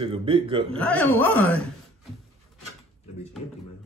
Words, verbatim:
Take a big gut. I ain't lying. That bitch empty, man.